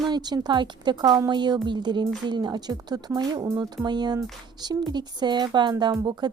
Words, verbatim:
Bunun için takipte kalmayı, bildirim zilini açık tutmayı unutmayın. Şimdilikse benden bu kadar.